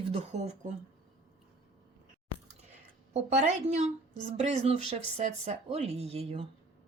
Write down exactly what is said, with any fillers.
в духовку. Попередньо збризнувши все це олією.